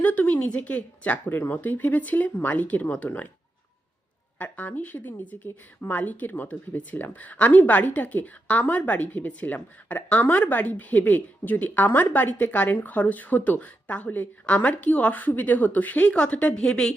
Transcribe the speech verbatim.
কেন তুমি নিজেকে চাকরের মতোই ভেবেছিলে, মালিকের মতো নয়? আর আমি সেদিন নিজেকে মালিকের মতো ভেবেছিলাম। আমি বাড়িটাকে আমার বাড়ি ভেবেছিলাম। আর আমার বাড়ি ভেবে যদি আমার বাড়িতে কারেন্ট খরচ হতো তাহলে আমার কি অসুবিধে হতো সেই কথাটা ভেবেই